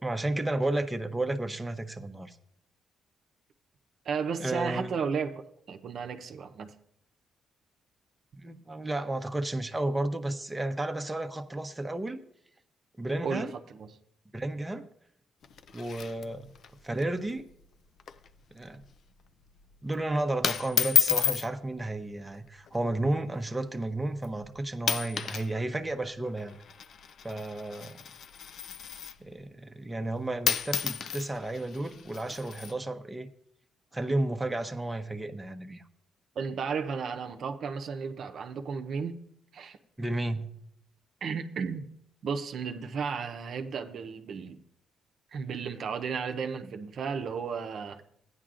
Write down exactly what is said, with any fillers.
عشان كده انا بقول لك كده، بقول لك برشلونه هتكسب النهارده. آه بس يعني حتى أه. لو لعب كنا هنكسب عامة. لا ما اعتقدش، مش قوي برضو، بس يعني تعالى بس اقول لك خط الوسط الاول. قول لي بلينجهام. خط النص. بلينجهام وفاليردي. دول اللي انا اقدر اتوقعهم دلوقتي الصراحه. مش عارف مين اللي هي هي- هو مجنون، انشيلوتي مجنون، فما اعتقدش ان هو هي... هي... هيفاجئ برشلونه يعني. ف يعني هم نكتفي بالتسع لعيبه دول، والعشر والحداشر ايه، خليهم مفاجاه عشان هو هيفاجئنا يعني بيهم. انت عارف انا انا متوقع مثلا يبدأ عندكم بمين؟ بمين؟ بص، من الدفاع هيبدأ بال... بال... باللي متعودين عليه دايما في الدفاع، اللي هو